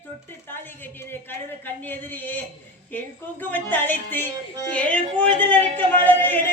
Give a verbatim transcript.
தொட்டு தாலி கட்டியது கழுத கண்ணி எதிரி என் குங்குமத்தை அழைத்து எழுப்பொழுதில் இருக்க மலரை